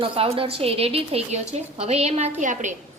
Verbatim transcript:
Powder છે એ ready થઈ ગયો છે. હવે એમાંથી આપણે